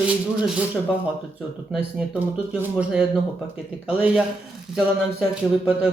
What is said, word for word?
І дуже-дуже багато цього тут насіння, тому тут його можна і одного пакетика. Але я взяла на всякий випадок